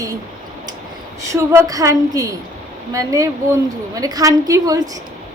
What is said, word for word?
শুভ খানকি মানে বন্ধু, মানে খানকি বলছি